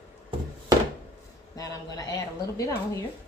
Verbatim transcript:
Now I'm going to add a little bit on here.